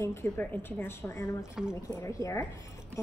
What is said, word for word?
Jane Cooper, International Animal Communicator here.